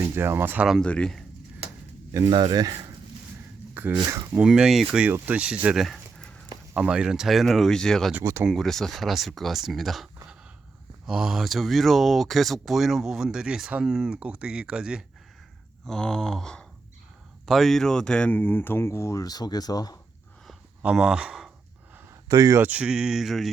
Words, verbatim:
이제 아마 사람들이 옛날에 그 문명이 거의 없던 시절에 아마 이런 자연을 의지해 가지고 동굴에서 살았을 것 같습니다. 아, 저 위로 계속 보이는 부분들이 산 꼭대기까지 어, 바위로 된 동굴 속에서 아마 더위와 추위를